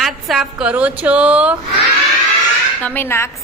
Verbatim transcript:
દાંત સાફ કરો છો? તમે નાક